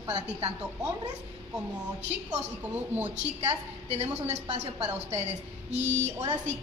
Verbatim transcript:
para ti, tanto hombres como chicos y como chicas, tenemos un espacio para ustedes. Y ahora sí